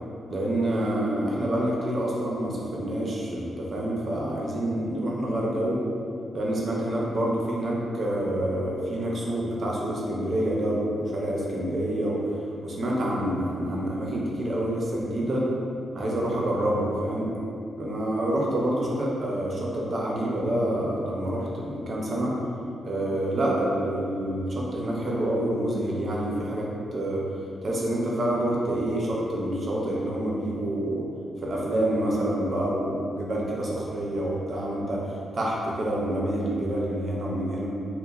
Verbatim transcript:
لان احنا بقالنا كتير اصلا ما سافرناش، انت فاهم، فعايزين نروح نغير جو. لان سمعت هناك برضو في هناك آه، في هناك سوق بتاع سوق اسكندريه ده وشارع اسكندريه و... وسمعت عن عن عن اماكن كتير قوي لسه جديده، عايز اروح اجربها، فاهم. انا رحت برضو شاطئ آه، الشط بتاع عجيبه ده لما رحت من كام سنه. آه لا ال- ال- الشط هناك حلو قوي ومذهل، يعني في حاجات آه، تحس ان انت فعلا رحت ايه شط من الشواطئ اللي هم بيجوا في الافلام مثلا بقى، وجبال كده صخريه وبتاع، وانت تحت كده وما بين الجبال من هنا ومن هنا.